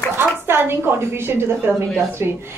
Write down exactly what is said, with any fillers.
for outstanding contribution to the film industry.